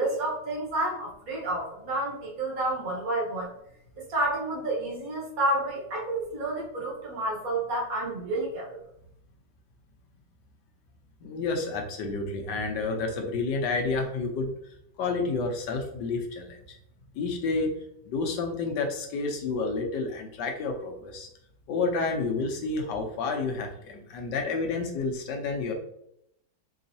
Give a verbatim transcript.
List of things I'm afraid of. Now I'm tackle them one by one, starting with the easiest that way. I can slowly prove to myself that I'm really capable. Yes, absolutely. And uh, that's a brilliant idea. You could call it your self belief challenge. Each day, do something that scares you a little and track your progress. Over time, you will see how far you have come, and that evidence will strengthen your